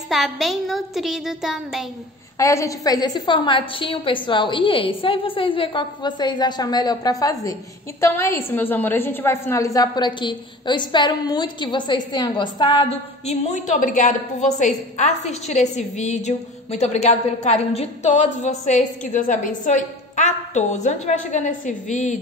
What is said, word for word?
Está bem nutrido também. Aí a gente fez esse formatinho, pessoal, e esse. Aí vocês veem qual que vocês acham melhor para fazer. Então é isso, meus amores. A gente vai finalizar por aqui. Eu espero muito que vocês tenham gostado. E muito obrigada por vocês assistirem esse vídeo. Muito obrigada pelo carinho de todos vocês. Que Deus abençoe a todos. Onde vai chegando esse vídeo?